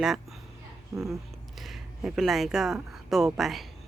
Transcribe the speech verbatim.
แล้วไม่เป็นไรก็โตไป